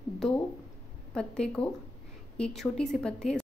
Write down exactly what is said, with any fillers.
दो पत्ते को, एक छोटी सी पत्ती